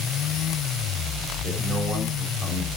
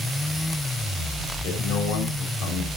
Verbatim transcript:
If no one comes